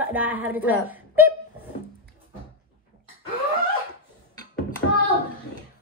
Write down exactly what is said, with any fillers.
that I have the time. Yeah. Beep.